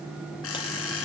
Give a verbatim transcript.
(no speech)